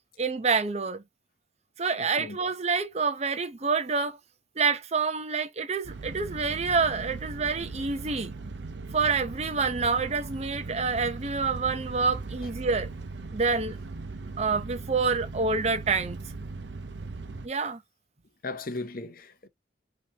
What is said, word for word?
in Bangalore. So uh, it was like a very good uh, platform. Like it is it is very uh, it is very easy for everyone now. It has made uh, everyone work easier than uh, before older times. Yeah. Absolutely.